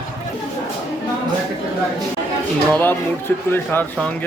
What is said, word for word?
নবাব মুর্শিদকুলি শাহর সঙ্গে